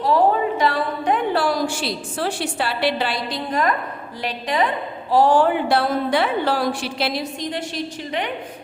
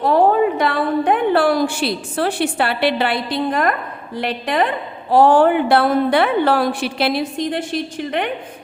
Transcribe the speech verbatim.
all down the long sheet. So she started writing a letter all down the long sheet. Can you see the sheet, children?